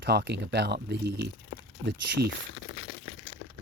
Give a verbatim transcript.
talking about the the chief